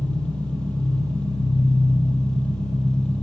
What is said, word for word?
(no speech)